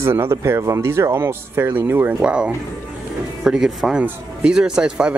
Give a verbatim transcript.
This is another pair of them. These are almost fairly newer. Wow, pretty good finds. These are a size five and